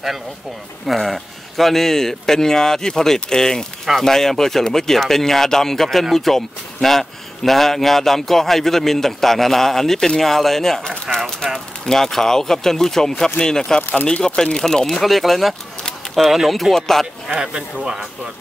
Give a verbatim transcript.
แผ่นของกลุ่มอ่าก็นี่เป็นงาที่ผลิตเองในอำเภอเฉลิมพระเกียรติเป็นงาดำครับท่านผู้ชมนะนะฮะงาดำก็ให้วิตามินต่างๆนานาอันนี้เป็นงาอะไรเนี่ยงาขาวครับงาขาวครับท่านผู้ชมครับนี่นะครับอันนี้ก็เป็นขนมเขาเรียกอะไรนะขนมถั่วตัดเป็นถั่ว